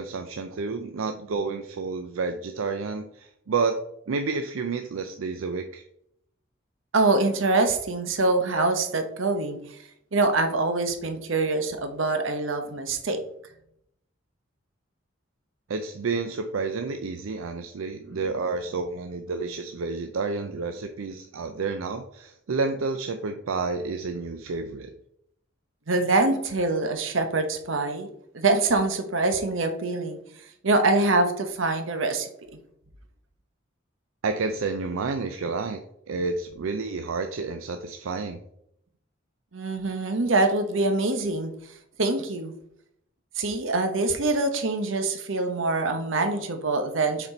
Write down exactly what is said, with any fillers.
consumption too, not going full vegetarian, but maybe a few meatless days a week. Oh, interesting. So, how's that going? You know, I've always been curious about I love my steak. It's been surprisingly easy, honestly. There are so many delicious vegetarian recipes out there now. Lentil shepherd pie is a new favorite. The lentil shepherd's pie. That sounds surprisingly appealing. You know, I'll have to find a recipe. I can send you mine if you like. It's really hearty and satisfying. Mm-hmm, that would be amazing. Thank you. See, uh, these little changes feel more uh, manageable than